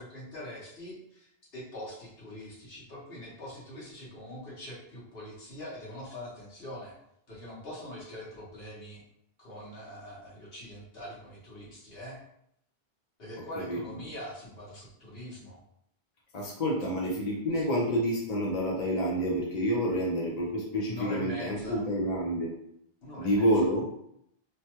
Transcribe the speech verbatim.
frequenteresti dei posti turistici, per cui nei posti turistici comunque c'è più polizia e devono fare attenzione, perché non possono rischiare problemi con uh, gli occidentali, con i turisti, eh? Perché qua l'economia si basa sul turismo. Ascolta, ma le Filippine quanto distano dalla Thailandia? Perché io vorrei andare proprio Un'ora e specificamente anche in mezza, Thailandia. un'ora e Di mezza. volo?